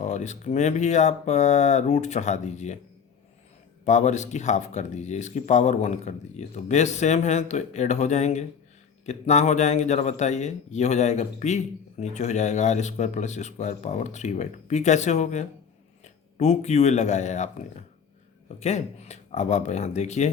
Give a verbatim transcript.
और इसमें भी आप रूट चढ़ा दीजिए, पावर इसकी हाफ कर दीजिए, इसकी पावर वन कर दीजिए, तो बेस सेम है तो ऐड हो जाएंगे। कितना हो जाएंगे ज़रा बताइए। ये हो जाएगा पी, नीचे हो जाएगा are square plus square power three by two. P कैसे हो गया, टू क्यू ए लगाया है आपने, ओके। अब आप यहाँ देखिए